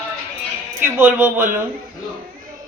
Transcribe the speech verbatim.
কি বলবো বলো?